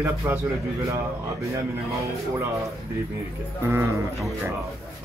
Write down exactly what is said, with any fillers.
La place de Juvela a Benjamin Mao ou la Bilibinike.